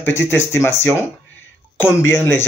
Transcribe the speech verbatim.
petite estimation, combien les gens